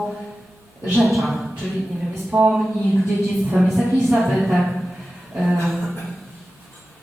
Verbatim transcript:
rzeczach, czyli nie wiem, jest pomnik, dziedzictwem, jest jakiś zabytek.